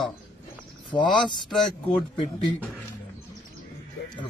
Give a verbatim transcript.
fast track court పెట్టి